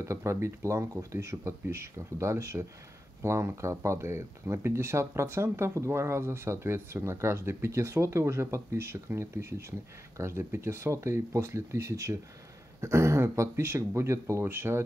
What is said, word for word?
Это пробить планку в тысячу подписчиков. Дальше планка падает на пятьдесят процентов в два раза, соответственно, каждый пятисотый уже подписчик, не тысячный, каждый пятисотый после тысячи подписчик будет получать